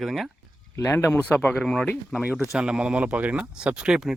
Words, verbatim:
இருக்குதுங்க. லேண்டை முழுசாக பார்க்குறதுக்கு முன்னாடி நம்ம யூடியூப் சேனலை முத முதல்ல பார்க்குறீங்கன்னா சப்ஸ்கிரைப் பண்ணி